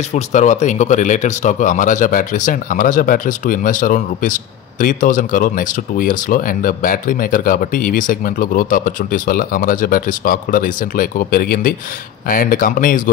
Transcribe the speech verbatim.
Foods తర్వాత ఇంకొక related stock Amara Raja batteries. And Amara Raja batteries to invest around rupees three thousand crore next two ఇయర్స్లో. And battery maker కాబట్టి EV సెగ్మెంట్లో growth opportunities వల్ల Amara Raja battery stock కూడా రీసెంట్లో ఎక్కువ పెరిగింది. And company is